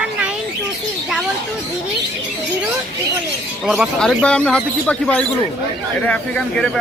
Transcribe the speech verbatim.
তোমার বাসা আরেক ভাই আপনার হাতে কি পাখি ভাই এগুলো? এটা আফ্রিকান গ্রে